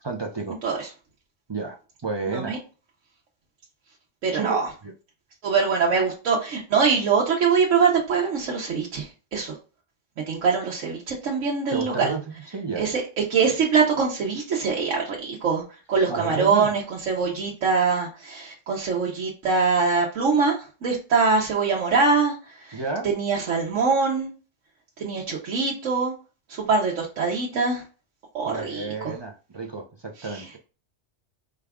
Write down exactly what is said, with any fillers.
Fantástico. Todo eso. Ya, bueno. ¿No? Pero no, súper bueno, me gustó. No, y lo otro que voy a probar después van a ser los ceviches. Eso. Me tincaron los ceviches también del local. Ese, es que ese plato con ceviche se veía rico. Con los ah, camarones, con cebollita, con cebollita pluma de esta cebolla morada. ¿Ya? Tenía salmón, tenía choclito, su par de tostaditas. Oh, rico. Buena, rico, exactamente.